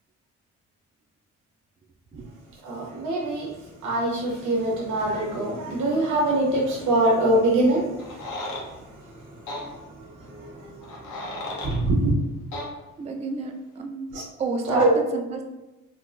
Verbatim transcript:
Uh, maybe I should give it another go. Do you have any tips for a beginner? Beginner. Uh, oh, start with simple